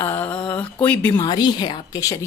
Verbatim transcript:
आ, कोई बीमारी है आपके शरीर